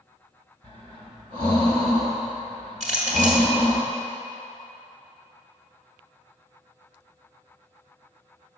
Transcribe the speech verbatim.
(no speech)